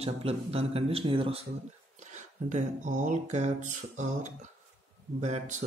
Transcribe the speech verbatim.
చెప్పలేము. దాని కండిషన్ ఎదురు వస్తుంది అంటే ఆల్ క్యాట్స్ ఆర్ బ్యాట్స్